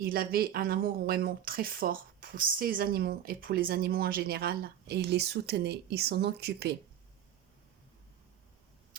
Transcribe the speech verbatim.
il avait un amour vraiment très fort pour ces animaux et pour les animaux en général. Et il les soutenait, il s'en occupait.